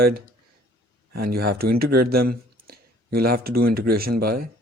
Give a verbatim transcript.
and you have to integrate them. You'll have to do integration by